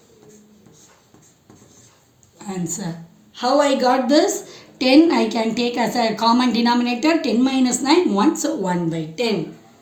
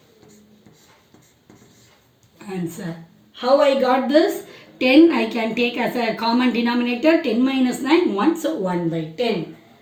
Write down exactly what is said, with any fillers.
Answer. How I got this? ten I can take as a common denominator. ten minus nine, one, so one by ten.